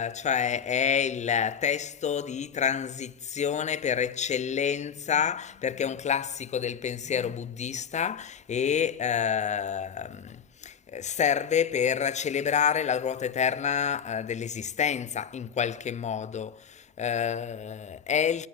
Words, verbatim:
cioè è il testo di transizione per eccellenza, perché è un classico del pensiero buddista e eh, serve per celebrare la ruota eterna eh, dell'esistenza in qualche modo. Eh, è il